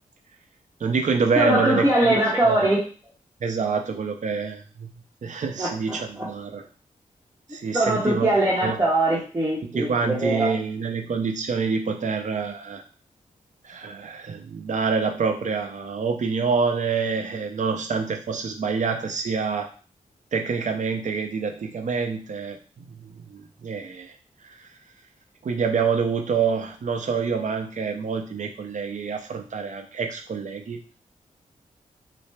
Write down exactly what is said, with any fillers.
Non dico in Sono dove, tutti nelle allenatori? Esatto, quello che si dice al bar. Si Sono tutti sentivano allenatori, sì, tutti sì, sì, è vero. quanti nelle condizioni di poter eh, dare la propria opinione, eh, nonostante fosse sbagliata sia tecnicamente che didatticamente. E quindi abbiamo dovuto, non solo io ma anche molti miei colleghi, affrontare, ex colleghi,